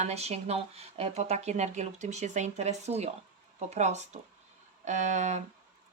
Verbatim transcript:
one sięgną po takie energie lub tym się zainteresują po prostu.